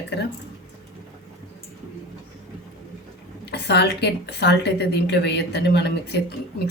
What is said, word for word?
చక్కెర, salt salt అయితే దీంట్లో వేయొద్దండి, మనం మిక్సీ మిక్స్